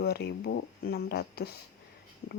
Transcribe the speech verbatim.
dua ribu enam ratus